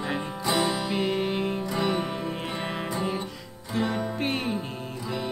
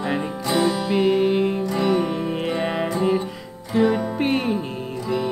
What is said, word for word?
and it could be me, and it could be